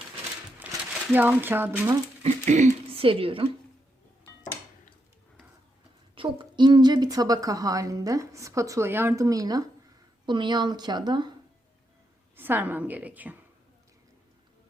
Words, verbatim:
yağ kağıdımı seriyorum. Çok ince bir tabaka halinde spatula yardımıyla bunu yağlı kağıda sermem gerekiyor.